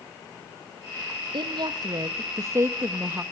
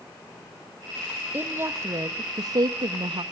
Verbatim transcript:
In Yathrib, the faith of Muhammad